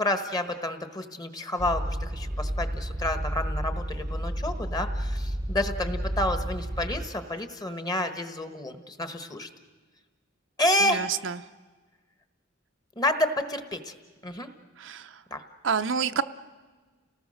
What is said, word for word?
раз я бы там, допустим, не психовала, потому что хочу поспать, мне с утра там рано на работу либо на учебу, да, даже там не пыталась звонить в полицию, а полиция у меня здесь за углом, то есть она всё слышит. Э! Ясно. Надо потерпеть. Мгм. Да. А, ну и как